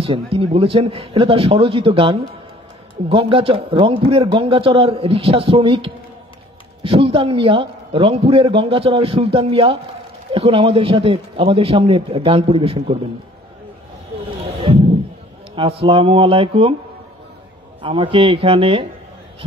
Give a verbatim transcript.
তিনি বলেছেন এটা তার স্বরচিত গান। গঙ্গাচর রংপুরের গঙ্গাচড়ার রিক্সা শ্রমিক সুলতান মিয়া, রংপুরের গঙ্গাচড়ার সুলতান মিয়া এখন আমাদের সাথে আমাদের সামনে গান পরিবেশন করবেন। আসসালামু আলাইকুম। আমাকে এখানে